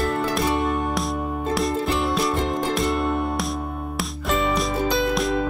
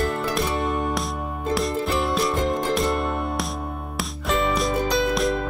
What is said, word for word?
(no speech)